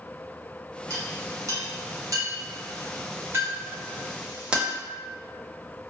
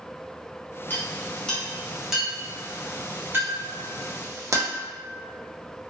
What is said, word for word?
(no speech)